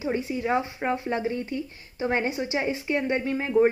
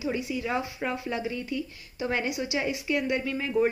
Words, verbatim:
थोड़ी सी rough rough लग रही थी, तो मैंने सोचा इसके अंदर भी मैं गोल्ड